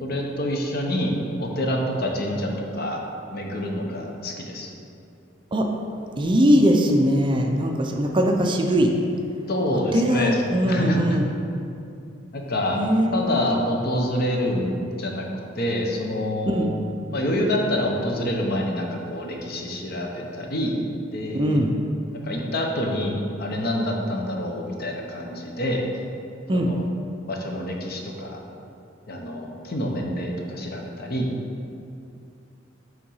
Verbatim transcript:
それと一緒にお寺とか神社とか巡るのが好きです。あ、いいですね。なんかなかなか渋い。そうですね。うんうん、なんかただ訪れるんじゃなくて、その、うん、まあ、余裕があったら訪れる前になんかこう歴史調べたりで、うん、なんか行った後にあれ何だったんだろうみたいな感じで、その場所の歴史とか、あの木の年齢とか調べたり。